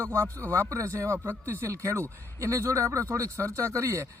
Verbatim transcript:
વાપરે છે એવા પ્રગતિશીલ ખેડૂત એની જોડે આપણે થોડીક ચર્ચા કરીએ